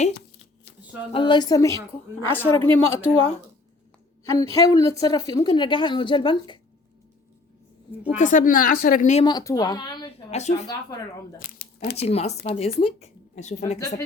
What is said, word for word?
الله يسامحكم. عشرة جنيه مقطوعة هنحاول نتصرف فيه. ممكن نرجعها نوديها البنك وكسبنا عشرة جنيه مقطوعة. اشوف جعفر العمدة. هاتي المقص بعد اذنك اشوف انا كسبت